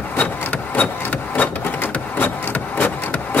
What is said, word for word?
(no speech)